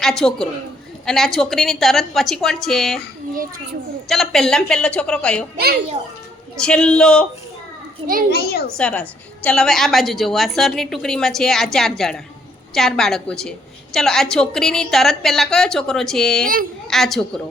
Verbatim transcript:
આ છોકરો અને આ છોકરીની તરત પછી કોણ છે? ચાલો પહેલામાં પહેલો છોકરો કયો? છેલ્લો. સરસ. ચાલો હવે આ બાજુ જુઓ. આ સરની ટુકડીમાં છે આ ચાર જણા, ચાર બાળકો છે. ચાલો આ છોકરીની તરત પહેલાં કયો છોકરો છે? આ છોકરો.